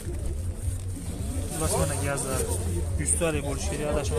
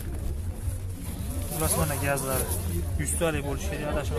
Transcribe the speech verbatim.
Burası mana gazlar yuztalik bo'lishi kerak, adashmasam.